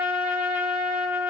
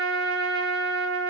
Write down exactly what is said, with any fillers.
(no speech)